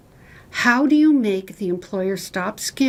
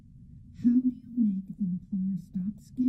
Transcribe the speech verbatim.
How do you make the employer stop scamming